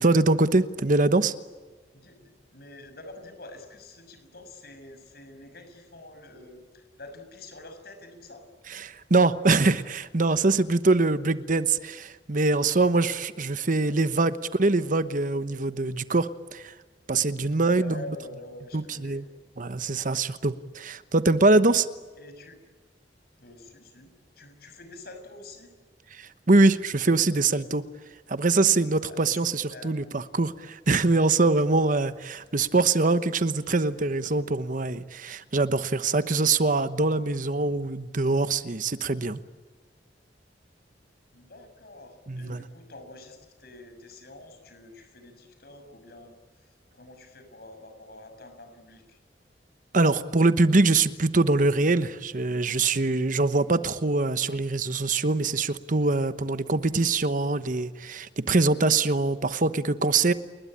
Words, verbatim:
Toi, de ton côté, t'aimes bien la danse? Ok. Mais d'abord, dis-moi, est-ce que ce type de danse, c'est c'est les gars qui font le, la toupie sur leur tête et tout ça? Non, non, ça c'est plutôt le breakdance. Mais en soi, moi, je, je fais les vagues. Tu connais les vagues euh, au niveau de- du corps? Passer d'une main à une Ouais, autre, bon, au je connais. pied. Voilà, c'est ça surtout. Toi, t'aimes pas la danse? Et tu, euh, si, si. Tu, tu fais des saltos aussi? Oui, oui, je fais aussi des saltos. Après ça, c'est une autre Ah, passion, c'est surtout le super. parcours. Mais en soi, vraiment, euh, le sport, c'est vraiment quelque chose de très intéressant pour moi et j'adore faire ça, que ce soit dans la maison ou dehors, c'est c'est très bien. D'accord. Et du Voilà. coup, tu enregistres tes, tes séances, tu, tu fais des TikTok ou bien comment tu fais pour, avoir- pour atteindre un public? Alors, pour le public, je suis plutôt dans le réel. Je, je suis, j'en vois pas trop euh, sur les réseaux sociaux, mais c'est surtout euh, pendant les compétitions, les, les présentations, parfois quelques concerts.